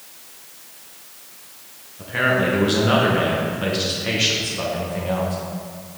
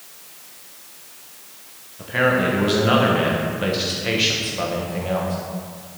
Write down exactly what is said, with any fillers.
Apparently, there was another man who placed his patience above anything else.